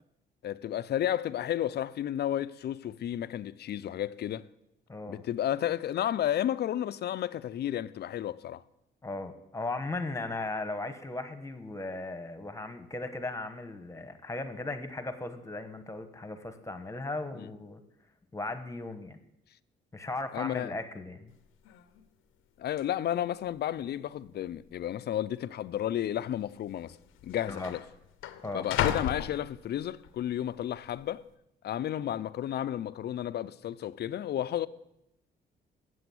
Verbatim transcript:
آه، بتبقى سريعه وبتبقى حلوه صراحه، في منها وايت صوص وفي ماكن تشيز وحاجات كده. اه. بتبقى تا- نوعا ما هي مكرونه، بس نوعا ما كتغيير يعني بتبقى حلوه بصراحه. اه، او عموما انا لو عايش لوحدي و... وهعمل كده كده هعمل حاجه من كده، هجيب حاجه فاست زي ما انت قلت، حاجه فاست اعملها مم. و... واعدي يوم يعني. مش هعرف اه اعمل ما اكل يعني. ايوه، لا ما انا مثلا بعمل ايه، باخد يبقى مثلا والدتي محضره لي لحمه مفرومه مثلا جاهزه اه. خلاص، فبقى اه. كده معايا شايلها في الفريزر، كل يوم اطلع حبه اعملهم مع المكرونه، اعمل المكرونه انا بقى بالصلصه وكده واحط